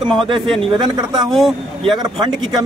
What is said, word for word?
महोदय से निवेदन करता हूं कि अगर फंड की कमी